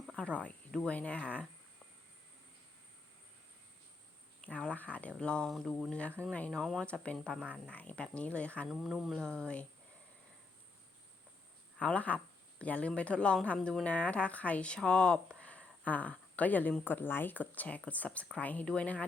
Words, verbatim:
อร่อยด้วยนะคะแล้วล่ะค่ะเดี๋ยวลองดูเนื้อข้างในเนาะว่าจะเป็นประมาณไหนแบบนี้เลยค่ะนุ่มๆเลยเอาล่ะค่ะอย่าลืมไปทดลองทำดูนะถ้าใครชอบอ่าก็อย่าลืมกดไลค์กดแชร์กด ซับสไครบ์ ให้ด้วยนะคะ